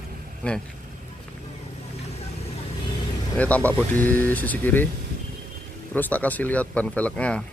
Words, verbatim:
Nih, ini tampak bodi sisi kiri. Terus tak kasih lihat ban velgnya.